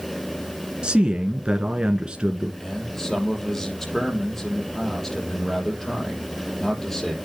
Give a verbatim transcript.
Seeing that I understood the... And some of his experiments in the past have been rather trying, not to say